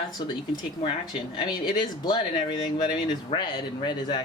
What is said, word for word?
so that you can take more action. I mean, it is blood and everything, but I mean, it's red, and red is actually